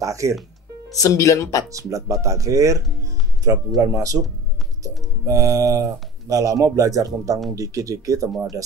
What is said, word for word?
akhir. sembilan empat sembilan empat akhir. Berapa bulan masuk, nggak uh, lama belajar tentang dikit-dikit sama ada